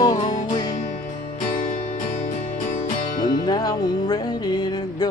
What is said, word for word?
going, but now I'm ready to go.